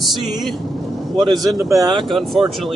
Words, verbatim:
See what is in the back. Unfortunately,